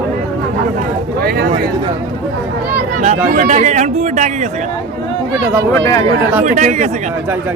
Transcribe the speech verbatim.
না পুবে ডাকে এখন পুবে ডাকে গেছে পুবেটা যাবো পুবেটা আগে লাস্টে খেলতে যাই যাই